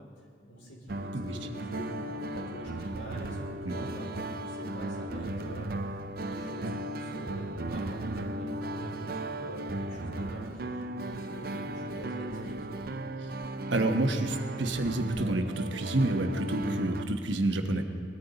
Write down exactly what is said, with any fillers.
não sei que investimento mais ou não sei mais Alors moi je suis spécialisé plutôt dans les couteaux de cuisine, et ouais, plutôt que couteaux de cuisine japonais.